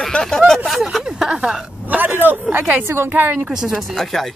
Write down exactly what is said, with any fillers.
Okay, so go on, carry on your Christmas message. Okay.